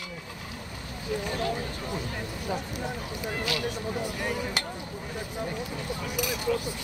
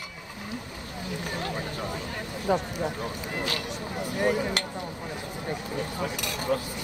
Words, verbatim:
Да, да.